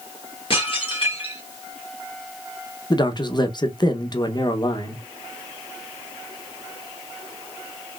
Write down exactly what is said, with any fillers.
The doctor's lips had thinned to a narrow line.